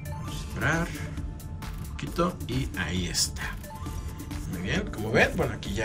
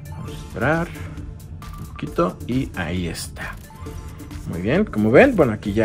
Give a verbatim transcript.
Vamos a esperar un poquito y ahí está. Muy bien, como ven, bueno, aquí ya